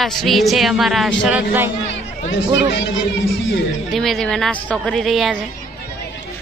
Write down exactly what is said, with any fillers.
શ્રી છે અમારા શરદભાઈ ગુરુ ધીમે ધીમે નાસ્તો કરી રહ્યા છે।